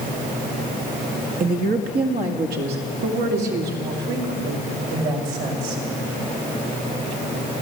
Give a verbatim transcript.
In the European languages, the word is used more frequently in that sense.